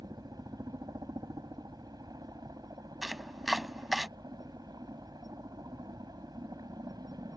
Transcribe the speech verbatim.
(no speech)